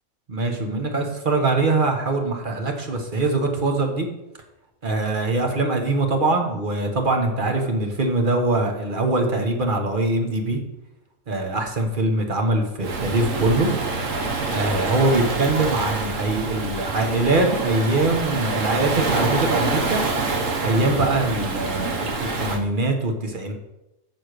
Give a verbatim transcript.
ماشي، بما انك عايز تتفرج عليها هحاول ما احرقلكش، بس هي ذا جاد فازر دي آه هي افلام قديمه طبعا. وطبعا انت عارف ان الفيلم ده هو الاول تقريبا على اي ام دي بي، آه احسن فيلم اتعمل في التاريخ كله. آه هو بيتكلم عن أي العائلات ايام العائلات اللي موجوده في امريكا، ايام بقى ال- الثمانينات والتسعينات.